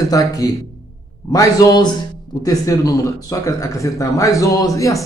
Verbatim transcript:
Acrescentar aqui mais onze, o terceiro número só acrescentar mais onze e assim